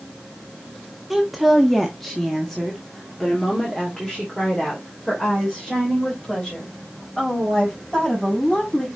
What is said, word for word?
"Can't tell yet," she answered, but a moment after she cried out, her eyes shining with pleasure, "Oh, I've thought of a lovely